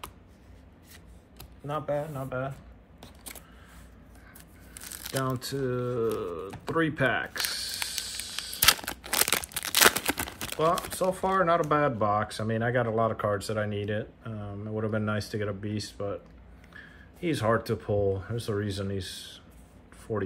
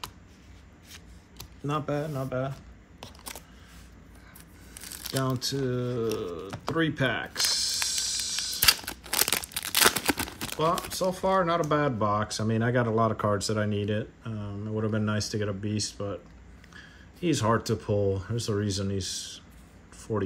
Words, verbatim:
Not bad, not bad. Down to three packs. Well, so far, not a bad box. I mean, I got a lot of cards that I needed. Um, it would have been nice to get a beast, but he's hard to pull. There's a reason he's